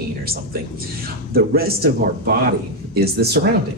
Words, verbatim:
or something. The rest of our body is the surrounding.